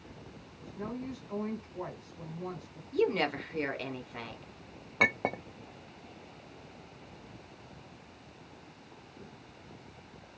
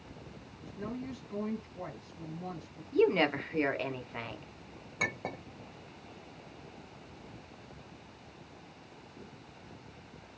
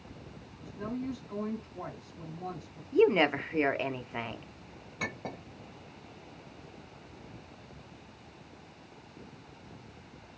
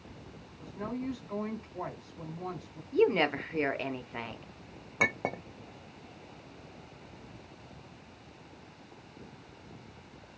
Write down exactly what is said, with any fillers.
There's no use going twice when once... You never hear anything.